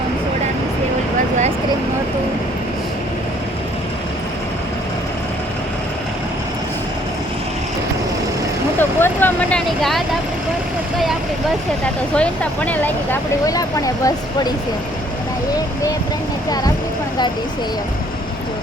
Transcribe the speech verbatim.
સોડાનું છે, ઓલી બાજુ આઈસ્ક્રીમનું હતું. હું તો ગોતવા મંડાણી કે આજ આપણી બસ છે, કઈ આપણી બસ છે. ત્યાં તો જોઈને તા પણ લાગી કે આપણી ઓલા પણ બસ પડી છે. એક બે ત્રણ ને ચાર આપણી પણ ગાડી છે એમ.